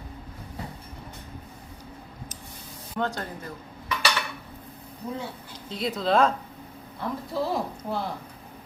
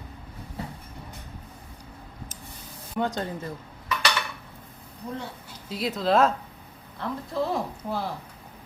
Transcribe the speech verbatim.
얼마짜린데? 몰라. 이게 더 나아? 안 붙어. 와.